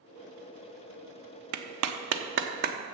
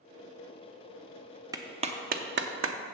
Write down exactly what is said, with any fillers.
(no speech)